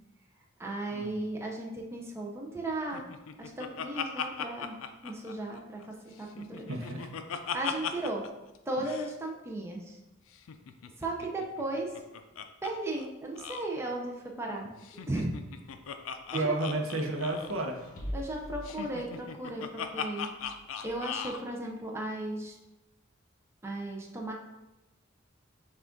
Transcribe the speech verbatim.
Aí a gente pensou: "Vamos tirar as tampinhas, né, pra não sujar, pra facilitar a pintura". A gente tirou todas as tampinhas, só que depois perdi, eu não sei aonde foi parar. Provavelmente foi jogado fora. Eu já procurei, procurei, procurei. Eu achei, por exemplo, as as toma